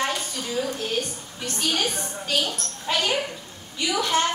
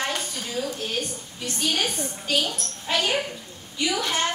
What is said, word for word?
Nice to do is, you see this thing right here? You have